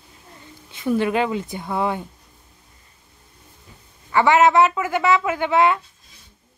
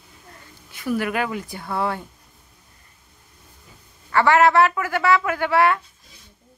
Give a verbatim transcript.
সুন্দর করে বলেছে হয়। আবার আবার পড়ে যাবা পড়ে যাবা।